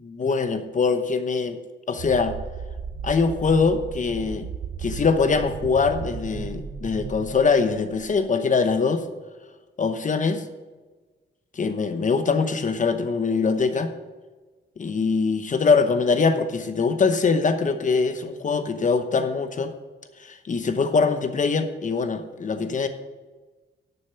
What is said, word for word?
Bueno, porque me, o sea, hay un juego que, que sí lo podríamos jugar desde, desde consola y desde P C, cualquiera de las dos opciones, que me, me gusta mucho, yo ya lo tengo en mi biblioteca, y yo te lo recomendaría porque si te gusta el Zelda, creo que es un juego que te va a gustar mucho, y se puede jugar multiplayer, y bueno, lo que tiene